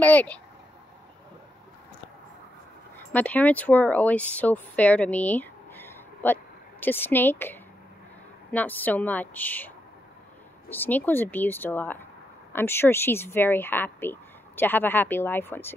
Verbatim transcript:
Bird. My parents were always so fair to me, but to Snake, not so much. Snake was abused a lot. I'm sure she's very happy to have a happy life once again.